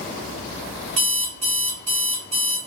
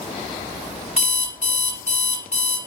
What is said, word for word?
(no speech)